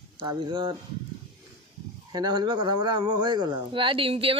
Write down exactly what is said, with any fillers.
তাৰপিছত সেইদিনাখনিৰ পৰা কথা বতৰা আৰম্ভ হৈ গ'ল আৰু ডিম্পিয়ে